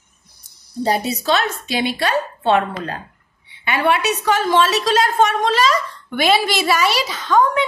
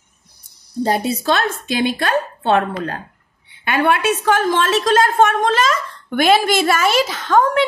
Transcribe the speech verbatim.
That is called chemical formula. And what is called molecular formula? When we write how many